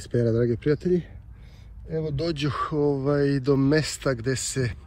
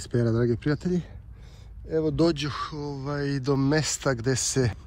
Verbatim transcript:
Spera, dragi prijatelji. Evo dođu ovaj, do mesta gdje se